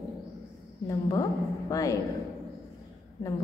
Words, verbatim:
Number five. Number